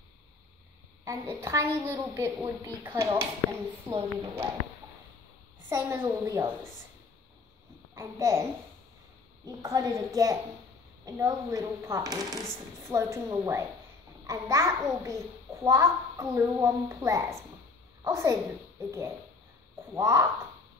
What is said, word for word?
and a tiny little bit would be cut off and floated away. Same as all the others. And then you cut it again. Another little part will be floating away. And that will be quark gluon plasma. I'll say it again. Quark